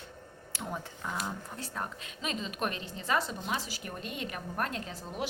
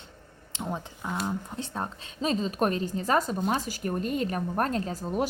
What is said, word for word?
От, а, ось так. Ну і додаткові різні засоби, масочки, олії для вмивання, для зволоження.